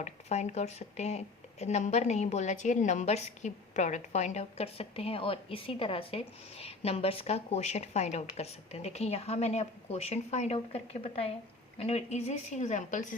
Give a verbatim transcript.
Product find कर सकते हैं, नंबर नहीं बोलना चाहिए, नंबर्स की प्रोडक्ट फाइंड आउट कर सकते हैं और इसी तरह से नंबर्स का क्वोशंट फाइंड आउट कर सकते हैं। देखिए यहाँ मैंने आपको क्वोशंट फाइंड आउट करके बताया, मैंने इजी सी एग्जांपल्स